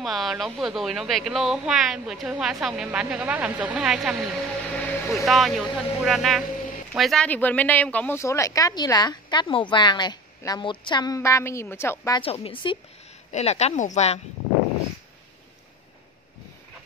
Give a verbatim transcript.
Mà nó vừa rồi nó về cái lô hoa, em vừa chơi hoa xong em bán cho các bác làm giống là hai trăm nghìn. Bụi to, nhiều thân Burana. Ngoài ra thì vườn bên đây em có một số loại cát như là cát màu vàng này là một trăm ba mươi nghìn một chậu, ba chậu miễn ship. Đây là cát màu vàng.